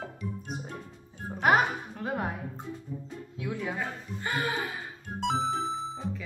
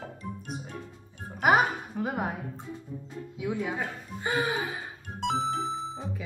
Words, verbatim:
Sorry. Ah, dove vai? Giulia? Ok.